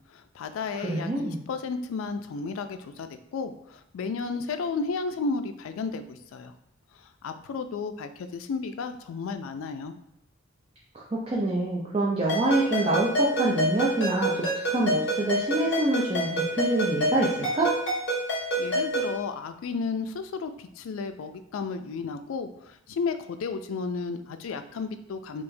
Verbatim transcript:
바다의 약 그래? 이십 퍼센트만 정밀하게 조사됐고 매년 새로운 해양 생물이 발견되고 있어요. 앞으로도 밝혀질 신비가 정말 많아요. 그렇겠네. 그럼 영화에 좀 나올 법한 능력이나 독특한 모습의 신기생물 중에 대표적인 예가 있을까? 예를 들어 아귀는 스스로 빛을 내 먹잇감을 유인하고 심해 거대 오징어는 아주 약한 빛도 감지